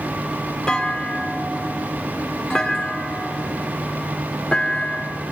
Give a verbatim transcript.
(no speech)